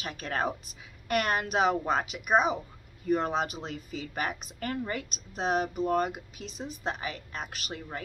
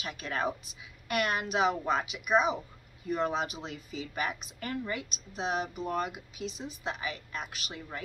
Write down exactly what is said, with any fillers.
check it out and uh, watch it grow. You're allowed to leave feedbacks and rate the blog pieces that I actually write.